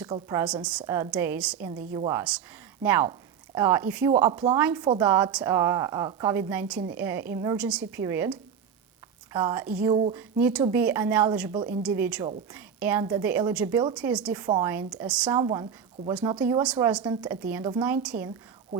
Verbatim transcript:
physical presence uh, days in the U S. Now, uh, if you are applying for that uh, uh, COVID nineteen uh, emergency period, uh, you need to be an eligible individual. And the eligibility is defined as someone who was not a U S resident at the end of nineteen, who